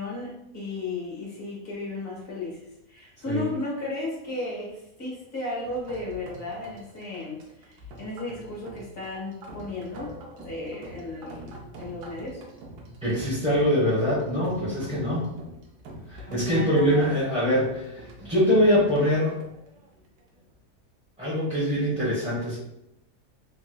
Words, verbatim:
y, y sí que viven más felices. ¿Tú no, Sí. no crees que existe algo de verdad en ese, en ese discurso que están poniendo eh, en, el, en los medios? ¿Existe algo de verdad? No, pues es que no. Es que el problema, a ver, yo te voy a poner algo que es bien interesante.